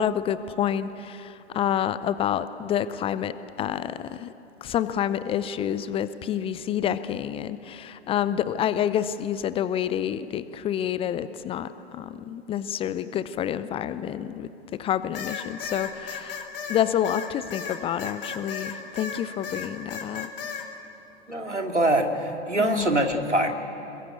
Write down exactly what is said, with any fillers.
Have a good point uh, about the climate, uh, some climate issues with P V C decking, and um, the, I, I guess you said the way they, they create it, it's not um, necessarily good for the environment with the carbon emissions. So that's a lot to think about, actually. Thank you for bringing that up. No, I'm glad. You also mentioned fire.